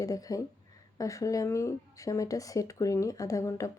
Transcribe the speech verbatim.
দেখাই। আসলে আমি সেমাইটা সেট করিনি, আধা ঘন্টা